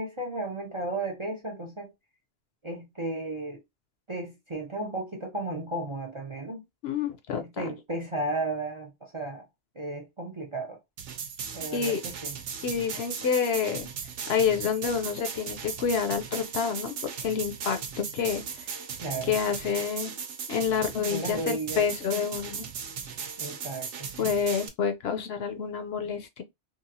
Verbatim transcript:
veces he aumentado de peso, entonces, este, te sientes un poquito como incómoda también, ¿no? Mm, Este, total. pesada, o sea, es complicado, de verdad Y, que sí. y dicen que ahí es donde uno se tiene que cuidar al trotar, ¿no? Porque el impacto que, que Claro, hace en las en las rodillas el rodillas, peso de uno exacto, sí. puede, puede causar alguna molestia.